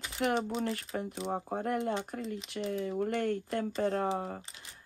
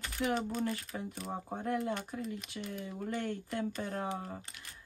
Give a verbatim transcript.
bune și pentru acoarele, acrilice, ulei, tempera,